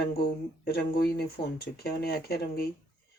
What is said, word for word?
ਰੰਗੋ ਰੰਗੋਈ ਨੇ ਫੋਨ ਚੁੱਕਿਆ। ਉਹਨੇ ਆਖਿਆ, ਰੰਗੋਈ